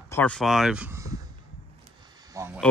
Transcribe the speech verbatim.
Par five. Long way.